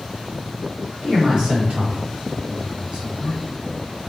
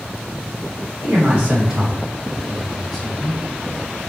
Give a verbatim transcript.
You're my son, Tom.